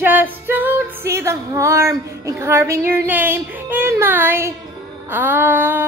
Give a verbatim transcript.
Just don't see the harm in carving your name in my arms.